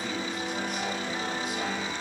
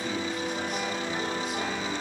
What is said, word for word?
(no speech)